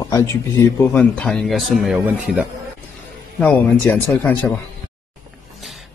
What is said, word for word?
I G P T 部分它应该是没有问题的。那我们检测看一下吧。